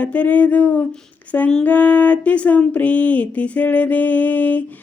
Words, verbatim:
ತೆರೆದು ಸಂಗಾತಿ ಸಂಪ್ರೀತಿ ಸೆಳೆದೆ